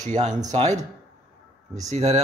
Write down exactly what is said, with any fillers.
Shia inside. You see that